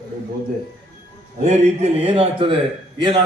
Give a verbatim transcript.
ಅದೇ ರೀತಿಯಲ್ಲಿ ಏನಾಗ್ತದೆ ಏನಾಗ್ತದೆ